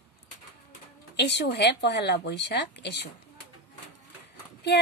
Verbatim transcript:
एशु है पहला बैशाख एशु।